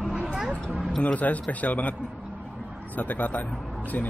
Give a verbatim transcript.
Menurut saya spesial banget sate Kelata di sini.